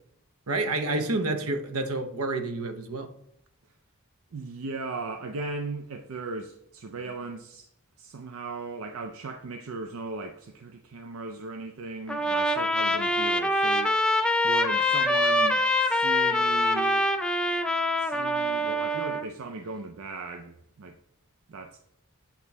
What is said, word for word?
right? I, I assume that's your that's a worry that you have as well. Yeah, again, if there's surveillance somehow, like I'll check to make sure there's no like security cameras or anything, but I still probably wouldn't feel safe. Would someone see me see well, I feel like if they saw me go in the bag, like that's